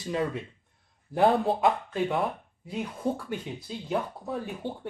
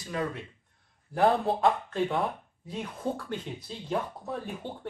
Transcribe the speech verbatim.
in Arabic. لا معقب لحكمه. See, يحكم لحكمه.